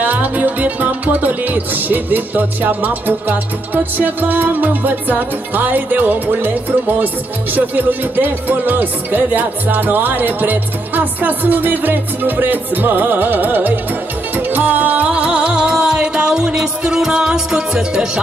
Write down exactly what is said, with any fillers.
Am iubit, m-am potolit și din tot ce-am apucat, tot ce v-am învățat. Haide, omule frumos, și-o fi lumii de folos, că viața nu are preț. Asta-s lumii, vreți, nu vreți, măi. Hai, da unii struna, scoță-te